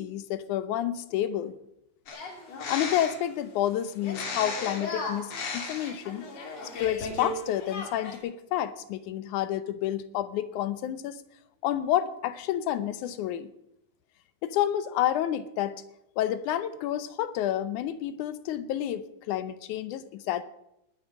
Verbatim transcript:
that were once stable. Another aspect that bothers me is how climatic misinformation spreads faster than scientific facts, making it harder to build public consensus on what actions are necessary. It's almost ironic that while the planet grows hotter, many people still believe climate change is exact.